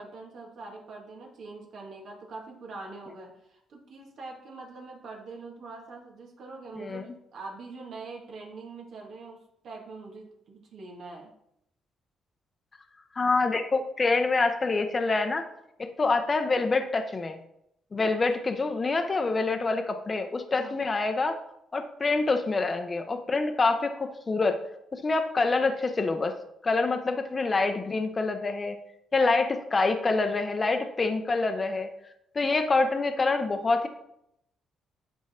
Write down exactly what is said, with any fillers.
Button सब सारे पर्दे ना चेंज करने का, तो काफी पुराने हो गए। तो किस टाइप के मतलब मैं पर्दे लूँ, थोड़ा सा सजेस्ट करोगे मुझे? हम्म। अभी जो नए ट्रेंडिंग में चल रहे हैं उस टाइप में मुझे कुछ लेना है। हाँ देखो, ट्रेंड में आजकल ये चल रहा है ना, एक तो आता है वेलवेट टच में। वेलवेट के जो नहीं आते वेलवेट वाले कपड़े उस टच में हाँ। आएगा, और प्रिंट उसमें रहेंगे, और प्रिंट काफी खूबसूरत। उसमें आप कलर अच्छे से लो, बस कलर मतलब कि थोड़ी लाइट ग्रीन कलर रहे, या लाइट स्काई कलर रहे, लाइट पिंक कलर रहे। तो ये कॉटन के कलर बहुत